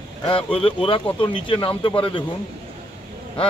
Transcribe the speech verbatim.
হ্যাঁ ওরা কত নিচে নামতে পারে দেখুন। হ্যাঁ